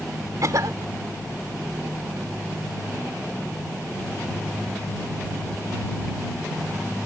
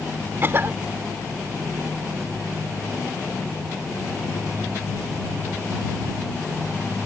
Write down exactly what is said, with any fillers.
(no speech)